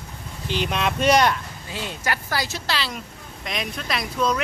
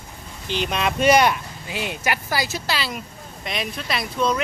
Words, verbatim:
ขี่มาเพื่อนี่จัดใส่ชุดแต่งเป็นชุดแต่งทัวริ